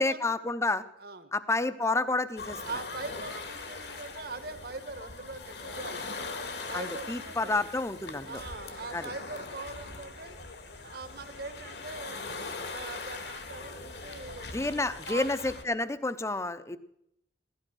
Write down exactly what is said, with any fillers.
కట్టే మరి కాకుండా ఆ! ఆ పై పొర కూడా ఆ తీసేస్తున్నారు. పై పొర తీసేసుకుంటే అదే ఫైబర్ అందులోని నిజంగానే. అది పీచు పదార్థం ఉంటుంది ఆ! అందులో. ఆ అది. ఫైబర్ పోవడంతోటి ఆహ్, మనకేంటంటే ఆహ్, దాన్నేమంటారు? మంచి జీర్ణ జీర్ణశక్తి అన్నది కొంచెం ఇ